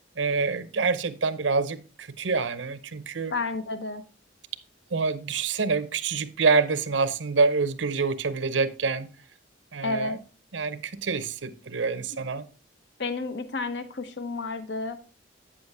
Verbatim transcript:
Eee, gerçekten birazcık kötü yani. Çünkü Bence de. o düşünsene küçücük bir yerdesin aslında özgürce uçabilecekken. Eee, Evet. yani kötü hissettiriyor insana. Benim bir tane kuşum vardı.